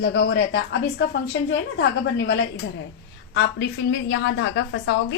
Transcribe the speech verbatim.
लगा हुआ रहता है। अब इसका फंक्शन जो है ना धागा भरने वाला इधर है, आप रिफिल में यहाँ धागा फंसाओगे